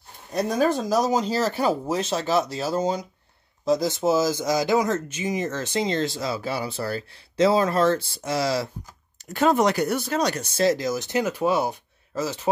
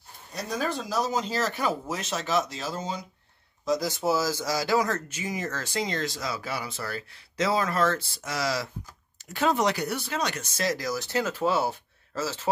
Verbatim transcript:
And then there's another one here. I kind of wish I got the other one. But this was uh, Dale Earnhardt Junior or Senior's. Oh God, I'm sorry. Dale Earnhardt's. Uh, kind of like a, it was kind of like a set deal. There's ten to twelve, or there's twelve.